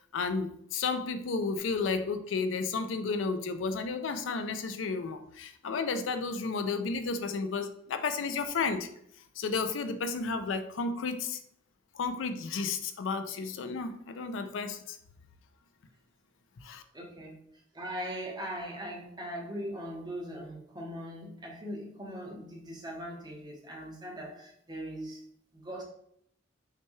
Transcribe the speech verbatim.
And some people will feel like, okay, there's something going on with your boss, and they'll go and start unnecessary rumor. And when they start those rumors, they'll believe those person because that person is your friend. So they'll feel the person have like concrete, concrete gist about you. So no, I don't advise it. Okay, I I I, I agree on those um common. I feel common the disadvantages. I understand that there is gossip